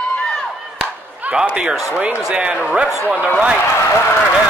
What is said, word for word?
Gauthier swings and rips one to right over her head.